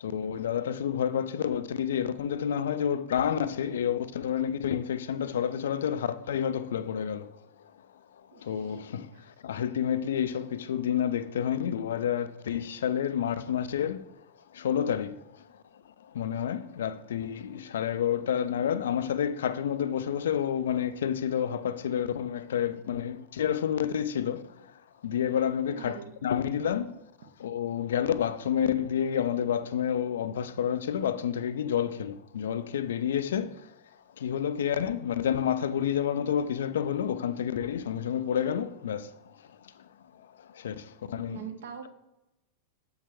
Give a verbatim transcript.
তো ওই দাদাটা শুধু ভয় পাচ্ছিল, বলছে কি যে এরকম যাতে না হয় যে ওর প্রাণ আছে এই অবস্থা, ধরে নাকি যে ইনফেকশনটা ছড়াতে ছড়াতে ওর হাতটাই হয়তো খুলে পড়ে গেল। তো আলটিমেটলি এইসব কিছু দিন আর দেখতে হয়নি। দু হাজার তেইশ সালের মার্চ মাসের ষোলো তারিখ মনে হয় রাত্রি সাড়ে এগারোটা নাগাদ আমার সাথে খাটের মধ্যে বসে বসে ও মানে খেলছিল, হাঁপাচ্ছিল, এরকম একটা মানে চেয়ারফুল ওয়েতেই ছিল। দিয়ে এবার আমি ওকে খাট নামিয়ে দিলাম, ও গেল বাথরুমে, দিয়ে আমাদের বাথরুমে ও অভ্যাস করানো ছিল, বাথরুম থেকে কি জল খেলো, জল খেয়ে বেরিয়ে এসে কি হলো কে জানে, মানে যেন মাথা ঘুরিয়ে যাওয়ার মতো বা কিছু একটা হলো, ওখান থেকে বেরিয়ে সঙ্গে সঙ্গে পড়ে গেল, ব্যাস শেষ ওখানে।